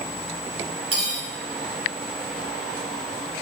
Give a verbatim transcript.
(no speech)